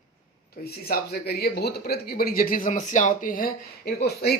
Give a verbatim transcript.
तो इस हिसाब से करिए। भूत प्रेत की बड़ी जटिल समस्या होती हैं, इनको सही